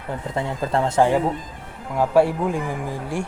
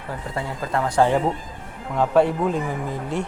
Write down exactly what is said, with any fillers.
Pertanyaan pertama saya, Bu, mengapa Ibu memilih